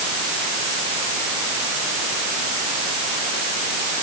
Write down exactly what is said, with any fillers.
(no speech)